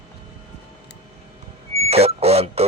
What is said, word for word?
Qué cuánto.